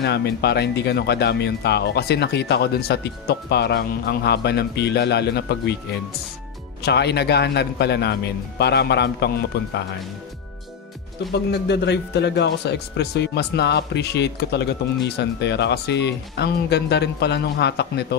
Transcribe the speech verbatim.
namin para hindi ganun kadami yung tao. Kasi nakita ko dun sa TikTok parang ang haba ng pila lalo na pag weekends. Tsaka inagahan na rin pala namin para marami pang mapuntahan. So pag nagda-drive talaga ako sa expressway, mas na-appreciate ko talaga tong Nissan Terra kasi ang ganda rin pala nung hatak nito.